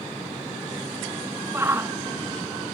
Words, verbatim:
Wow.